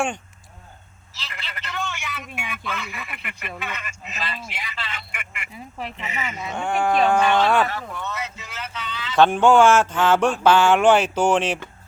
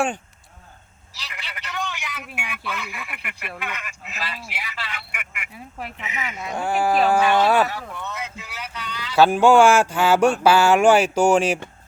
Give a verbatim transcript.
พี่งานเขียวอยู่แล้วก็เขียวเลยมันก็ไม่คอยขับบ้านนะมันเป็นเขียวมาคันบ่ว่าถ้าเบิ่งปลาร้อยตัวนี่